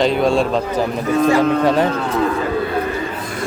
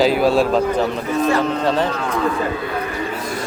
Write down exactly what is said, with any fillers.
টাইওয়ালার বাচ্চা আমরা দেখছিলাম এখানে।